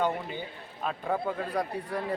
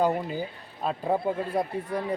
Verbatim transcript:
पाहुणे अठरा पगड जातीचं